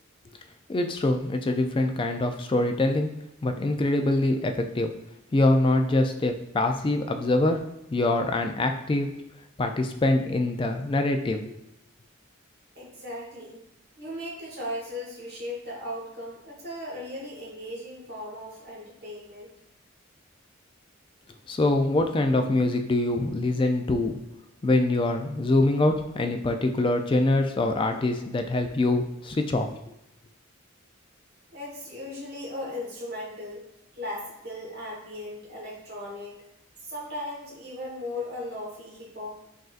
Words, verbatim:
It's true, it's a different kind of storytelling, but incredibly effective. You're not just a passive observer, you're an active participant in the narrative. Exactly. You make the choices, you shape the outcome. It's a really engaging form of entertainment. So, what kind of music do you listen to when you're zooming out? Any particular genres or artists that help you switch off? It's usually a instrumental, classical, ambient, electronic, sometimes even more a lofi hip hop.